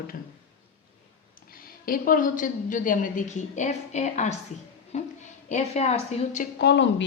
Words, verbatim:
Proton. এরপর হচ্ছে যদি আমরা দেখি এফ এ আর সি, হুম এফ এ আর সি হচ্ছে কলম বি